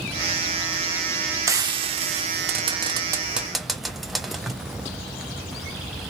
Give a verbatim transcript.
(no speech)